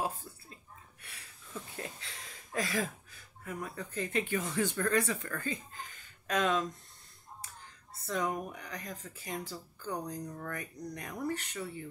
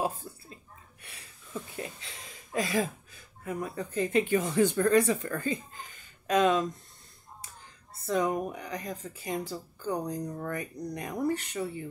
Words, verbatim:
off the thing. Okay. I'm like, okay, thank you, Holy Spirit is a fairy. Um, so I have the candle going right now. Let me show you